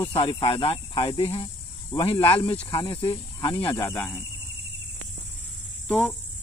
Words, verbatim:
बहुत सारे फायदा फायदे हैं, वहीं लाल मिर्च खाने से हानियां ज्यादा हैं। तो